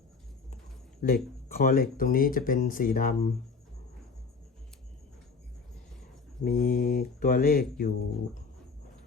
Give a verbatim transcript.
เหล็กคอเหล็กตรงนี้จะเป็นสีดำมีตัวเลขอยู่